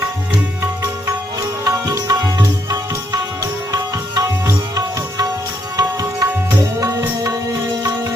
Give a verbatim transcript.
(no speech)